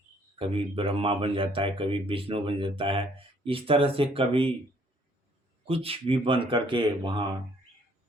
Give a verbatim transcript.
कभी ब्रह्मा बन जाता है, कभी विष्णु बन जाता है। इस तरह से कभी कुछ भी बन करके वहाँ